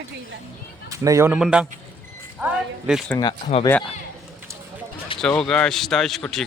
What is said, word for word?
नैयावनो मोनदां लेथ्रोङा माबाया स' गाइस दा स्कुटि